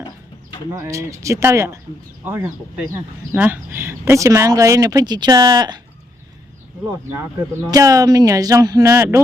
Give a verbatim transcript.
chỉ tao vậy nè tới chỉ mang cái này phải chỉ cho cho mình nhỏ rong nó